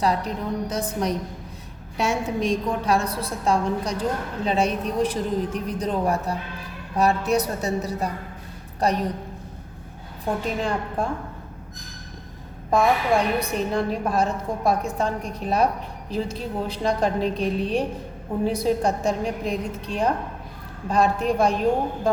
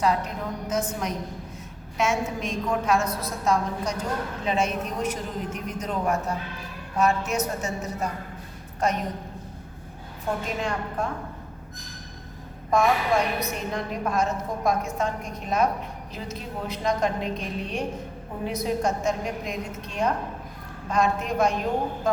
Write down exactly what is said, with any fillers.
started on दस May tenth मई को अठारह सौ सत्तावन का जो लड़ाई थी वो शुरू हुई थी, विद्रोह हुआ था, भारतीय स्वतंत्रता का युद्ध। फोर्टीन है आपका, पाक वायु सेना ने भारत को पाकिस्तान के खिलाफ युद्ध की घोषणा करने के लिए उन्नीस सौ इकहत्तर में प्रेरित किया। भारतीय वायु